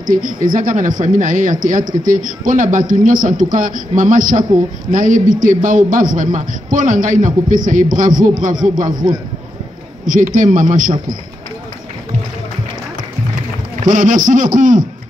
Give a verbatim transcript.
ezaka na famille na ya théâtre te pona batunyo en tout cas mama Chako na ebité bao ba vraiment pona ngai na kopesa e bravo bravo bravo je t'aime mama Chako. Voilà, merci beaucoup.